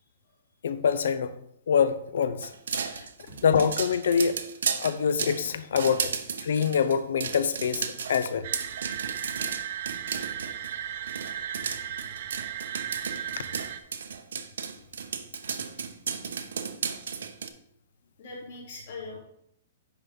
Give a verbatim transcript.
impulse and ones. The documentary argues it's about freeing about mental space as well. That makes a lot.